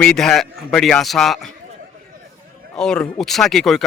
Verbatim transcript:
उम्मीद है बड़ी आशा और उत्साह की कोई